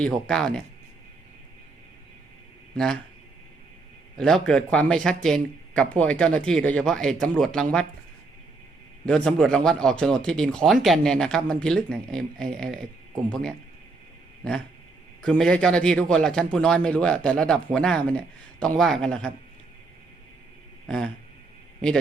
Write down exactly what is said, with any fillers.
ปีหกเก้าเนี่ยนะแล้วเกิดความไม่ชัดเจนกับพวกไอ้เจ้าหน้าที่โดยเฉพาะไอ้สำรวจรังวัดเดินสำรวจรังวัดออกโฉนดที่ดินขอนแก่นเนี่ยนะครับมันพิลึกเนี่ยไอ้ไอ้ไอ้ไอ้กลุ่มพวกเนี้ยนะคือไม่ใช่เจ้าหน้าที่ทุกคนละชั้นผู้น้อยไม่รู้แต่ระดับหัวหน้ามันเนี่ยต้องว่ากันแหละครับอ่า